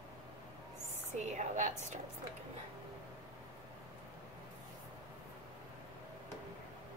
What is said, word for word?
See how that starts looking.